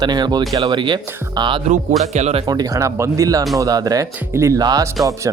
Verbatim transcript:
ಅಂತಲೇ ಹೇಳ್ಬೋದು ಕೆಲವರಿಗೆ. ಆದರೂ ಕೂಡ ಕೆಲವರ ಅಕೌಂಟಿಗೆ ಹಣ ಬಂದಿಲ್ಲ ಅನ್ನೋದಾದರೆ ಇಲ್ಲಿ ಲಾಸ್ಟ್ ಆಪ್ಷನ್